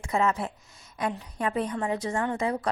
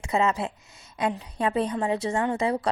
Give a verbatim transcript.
ख़राब है। एंड यहाँ पे हमारा जो जान होता है वो